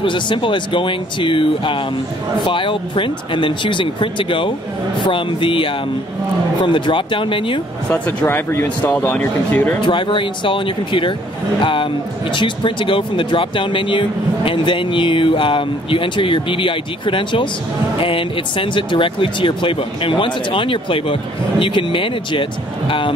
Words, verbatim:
It was as simple as going to um, File, Print, and then choosing Print to Go from the um, from the drop-down menu. So that's a driver you installed on your computer? Driver you install on your computer. Um, you choose Print to Go from the drop-down menu, and then you um, you enter your B B I D credentials, and it sends it directly to your playbook. And Got once it. it's on your playbook, you can manage it. Um,